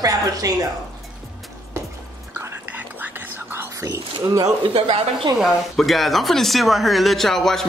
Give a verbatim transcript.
Frappuccino. No, it's a Frappuccino. But guys, I'm finna sit right here and let y'all watch me